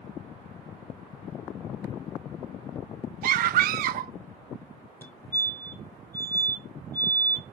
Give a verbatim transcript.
(no speech)